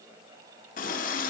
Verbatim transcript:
(no speech)